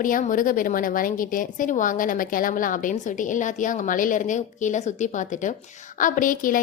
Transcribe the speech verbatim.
அப்படியா முருகப்பெருமானை வணங்கிட்டு சரி வாங்க நம்ம கிளம்பலாம் அப்படின்னு சொல்லிட்டு எல்லாத்தையும் அங்கே மலையிலேருந்து கீழே சுற்றி பார்த்துட்டு அப்படியே கீழே